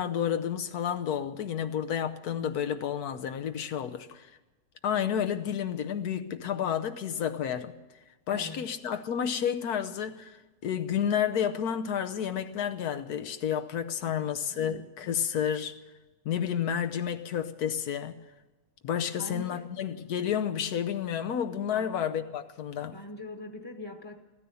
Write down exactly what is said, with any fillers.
doğradığımız falan da oldu. Yine burada yaptığımda böyle bol malzemeli bir şey olur. Aynı öyle dilim dilim büyük bir tabağa da pizza koyarım. Başka işte aklıma şey tarzı e, günlerde yapılan tarzı yemekler geldi. İşte yaprak sarması, kısır, ne bileyim mercimek köftesi. Başka senin aklına geliyor mu bir şey bilmiyorum ama bunlar var benim aklımda. Bence olabilir. Yaprak